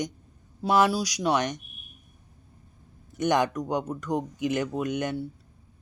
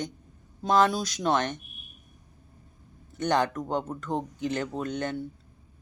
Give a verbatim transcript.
মানুষ নয়। লাটুবাবু ঢোক গিলে বললেন,